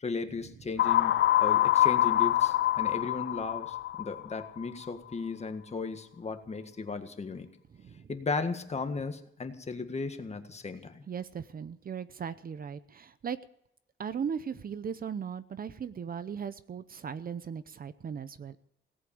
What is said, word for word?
relatives changing, uh, exchanging gifts, and everyone loves the, that mix of peace and joy is what makes Diwali so unique. It balances calmness and celebration at the same time. Yes, Stefan, you're exactly right. Like, I don't know if you feel this or not, but I feel Diwali has both silence and excitement as well.